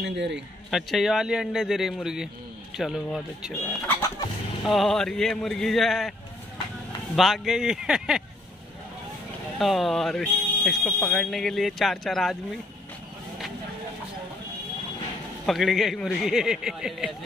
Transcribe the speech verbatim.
दे रही। अच्छा ये वाली अंडे दे रही मुर्गी, चलो बहुत अच्छी बात। और ये मुर्गी जो है भाग गई है और इसको पकड़ने के लिए चार चार आदमी, पकड़ी गई मुर्गी।